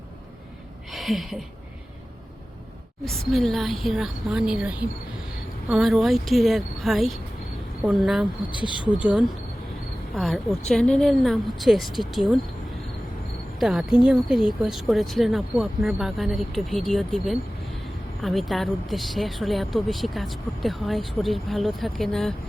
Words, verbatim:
বিসমিল্লাহির রহমানির রহিম। আমার ওয়াইটির এক ভাই, ওর নাম হচ্ছে সুজন, আর ওর চ্যানেলের নাম হচ্ছে এসটি টিউন। তা তিনি আমাকে রিকোয়েস্ট করেছিলেন, আপু আপনার বাগানের একটু ভিডিও দিবেন। আমি তার উদ্দেশ্যে, আসলে এত বেশি কাজ করতে হয়, শরীর ভালো থাকে না,